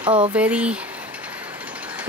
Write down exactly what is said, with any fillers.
a very